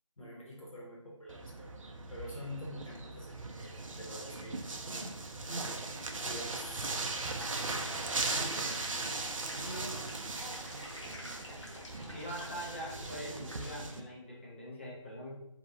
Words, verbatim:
Bueno, en México fueron muy populares, pero, pero son como que antes de, de los dos mil. ¿Qué batalla fue decisiva en la independencia de Colombia?